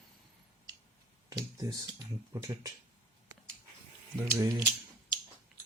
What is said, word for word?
take this and put it the way